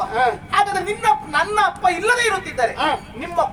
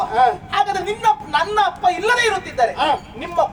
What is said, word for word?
ಹಾಗಾದ್ರೆ ನಿನ್ನ ನನ್ನ ಅಪ್ಪ ಇಲ್ಲದೆ ಇರುತ್ತಿದ್ದಾರೆ, ನಿಮ್ಮ